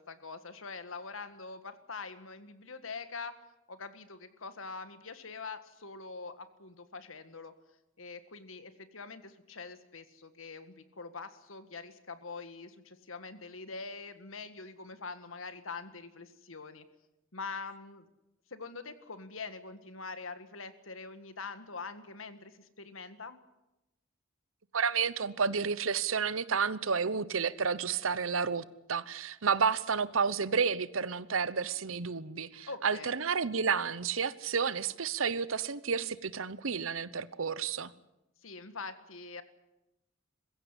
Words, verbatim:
'sta cosa, cioè lavorando part-time in biblioteca ho capito che cosa mi piaceva solo, appunto, facendolo. E quindi effettivamente succede spesso che un piccolo passo chiarisca poi successivamente le idee meglio di come fanno magari tante riflessioni. Ma, mhmm, secondo te conviene continuare a riflettere ogni tanto anche mentre si sperimenta? Sicuramente un po' di riflessione ogni tanto è utile per aggiustare la rotta, ma bastano pause brevi per non perdersi nei dubbi. Okay. Alternare bilanci e azione spesso aiuta a sentirsi più tranquilla nel percorso. Sì, infatti